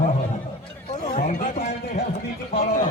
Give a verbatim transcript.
ਹੁਣ ਤਾਂ ਟਾਈਮ ਦੇ ਹਸਬੀ ਚ ਪਾਲੋ